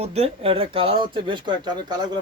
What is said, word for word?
মধ্যে এটা কালার হচ্ছে বেশ কয়েকটা, আমি কালারগুলো